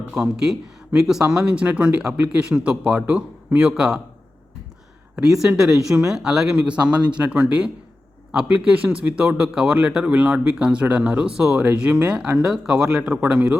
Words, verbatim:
Dot కామ్కి మీకు సంబంధించినటువంటి అప్లికేషన్తో పాటు మీ యొక్క రీసెంట్ రెజ్యూమే అలాగే మీకు సంబంధించినటువంటి applications without cover letter will not be considered అన్నారు. So resume and cover letter కూడా మీరు